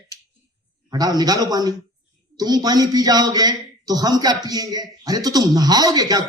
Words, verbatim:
हटाओ, निकालो पानी। तुम पानी पी जाओगे तो हम क्या पिएंगे? अरे तो तुम नहाओगे क्या?